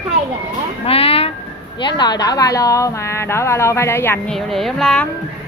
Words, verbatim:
Hai rẻ. Má, với anh đòi đỡ ba lô mà, đỡ ba lô phải để dành nhiều điểm lắm.